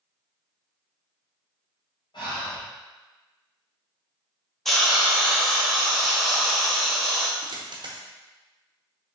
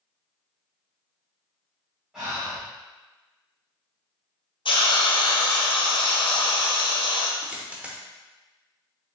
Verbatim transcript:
(no speech)